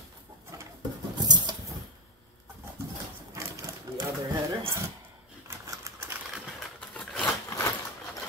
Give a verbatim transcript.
The other header.